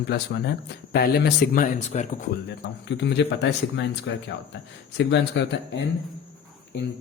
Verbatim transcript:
Plus one है। पहले मैं सिग्मा एन स्क्वायर को खोल देता हूँ क्योंकि मुझे पता है सिग्मा एन स्क्वायर क्या होता है। सिग्मा एन स्क्वायर होता है एन इन